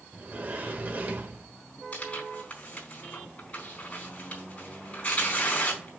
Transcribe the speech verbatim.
(no speech)